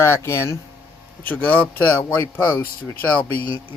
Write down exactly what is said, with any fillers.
track in, which will go up to that white post, which I'll be